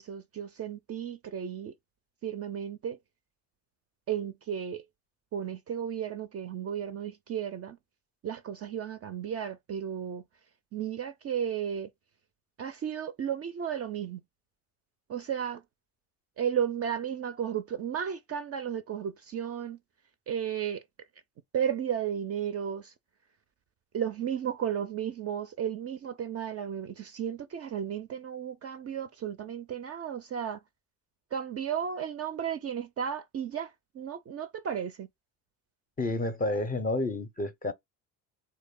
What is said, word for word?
yo sentí y creí firmemente en que con este gobierno, que es un gobierno de izquierda, las cosas iban a cambiar, pero mira que ha sido lo mismo de lo mismo. O sea, eh, lo- la misma corrupción, más escándalos de corrupción, eh, pérdida de dineros, los mismos con los mismos, el mismo tema de la... Y yo siento que realmente no hubo cambio de absolutamente nada, o sea, cambió el nombre de quien está y ya, ¿no, no te parece? Sí, me parece, ¿no? Y pues